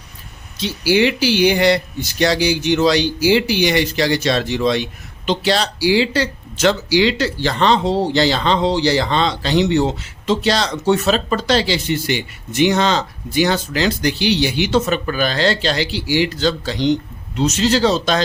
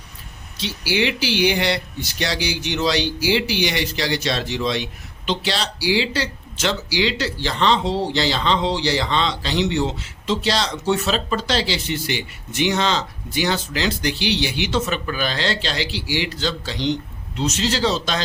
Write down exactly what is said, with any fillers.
कि एट ये है, इसके आगे एक जीरो आई, एट ये है, इसके आगे चार जीरो आई, तो क्या एट जब एट यहाँ हो या यहाँ हो या यहाँ कहीं भी हो तो क्या कोई फ़र्क पड़ता है क्या इस चीज़ से? जी हाँ, जी हाँ स्टूडेंट्स, देखिए यही तो फ़र्क पड़ रहा है। क्या है कि एट जब कहीं दूसरी जगह होता है